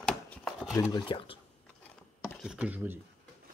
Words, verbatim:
de nouvelles cartes. C'est ce que je veux dire.